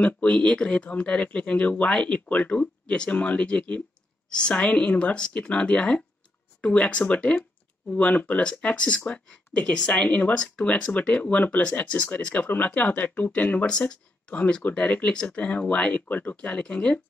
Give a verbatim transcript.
में कोई एक रहे तो हम डायरेक्ट लिखेंगे y इक्वल टू, जैसे मान लीजिए कि साइन इनवर्स कितना दिया है टू एक्स बटे वन प्लस एक्स स्क्वायर। देखिए साइन इनवर्स टू एक्स बटे वन प्लस एक्स स्क्वायर, इसका फॉर्मूला क्या होता है टू टेन इनवर्स एक्स, तो हम इसको डायरेक्ट लिख सकते हैं y इक्वल टू क्या लिखेंगे